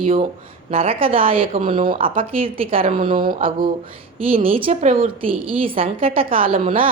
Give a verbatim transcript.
నరకదాయకమును అపకీర్తికరమును అగు ఈ నీచ ప్రవృత్తి ఈ సంకట కాలమున